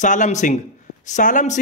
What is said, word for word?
Salam Singh. Salam Singh